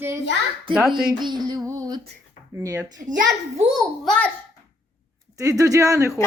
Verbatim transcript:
Я? Да, ты. Нет. Я двух ваш. Ты до Дианы ходишь.